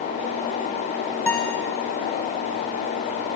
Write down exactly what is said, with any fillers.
(no speech)